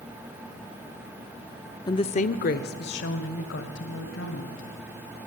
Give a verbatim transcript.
And the same grace was shown in regard to mankind.